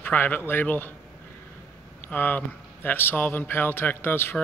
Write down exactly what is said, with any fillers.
private label um, that Solvin Paltech does for